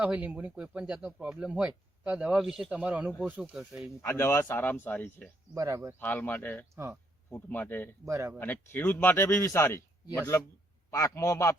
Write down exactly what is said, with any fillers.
હોય લીંબુની કોઈ પણ જાતનો પ્રોબ્લેમ હોય તો આ દવા વિશે તમારો અનુભવ શું કહેશો? આ દવા સારામાં સારી છે. બરાબર. ફાલ માટે, હા, ફૂટ માટે, બરાબર, અને ખેડૂત માટે બી સારી. મતલબ પાકમાં